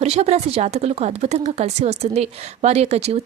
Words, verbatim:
వృషభ రాశి జాతకులకు అద్భుతంగా కలిసి వస్తుంది. వారి యొక్క జీవితం